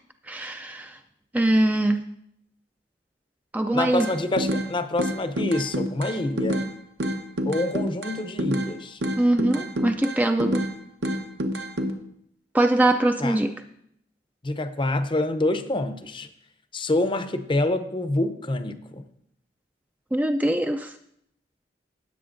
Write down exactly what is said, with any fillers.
É, alguma Na próxima ilha. dica, acho que- na próxima, isso, uma ilha. Ou um conjunto de ilhas. Uhum, um arquipélago. Pode dar a próxima Tá. dica. Dica quatro, valendo dois pontos. Sou um arquipélago vulcânico. Meu Deus.